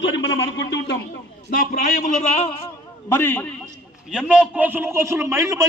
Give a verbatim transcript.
అని మనం అనుకుంటూ ఉంటాం. నా ప్రాయములరా మరి ఎన్నో కోసులు కోసులు మైళ్ళు